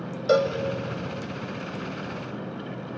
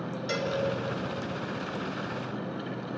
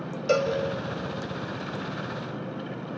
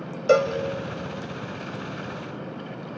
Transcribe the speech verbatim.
(no speech)